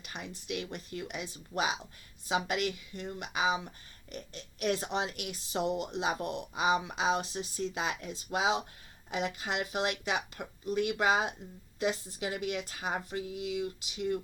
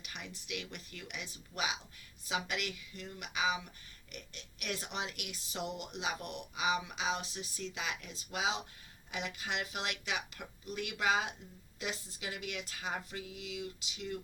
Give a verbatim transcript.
Valentine's Day with you as well. Somebody whom um, is on a soul level. Um, I also see that as well. And I kind of feel like that Libra, this is going to be a time for you to